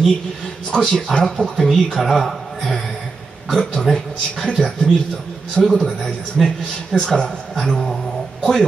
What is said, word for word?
に少し荒っぽくてもいいから、えー、ぐっとねしっかりとやってみると、そういうことが大事ですね。ですからあのー、声を